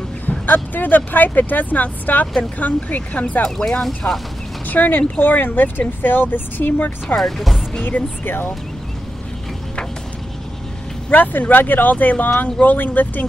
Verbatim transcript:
Up through the pipe it does not stop, then concrete comes out way on top. Churn and pour and lift and fill, this team works hard with speed and skill. Rough and rugged all day long, rolling, lifting,